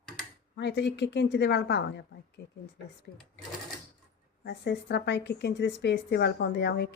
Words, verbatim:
ਹੁਣ ਇਹ ਤਾਂ ਇੱਕ ਇੱਕ ਇੰਚ ਦੇ ਵੱਲ ਪਾਵਾਂਗੇ ਆਪਾਂ, ਇੱਕ ਇੱਕ ਇੰਚ ਦੇ ਸਪੇਸ, ਬਸ ਇਸ ਤਰ੍ਹਾਂ ਆਪਾਂ ਇੱਕ ਇੱਕ ਇੰਚ ਦੇ ਸਪੇਸ ਤੇ ਵੱਲ ਪਾਉਂਦੇ ਆਵਾਂਗੇ।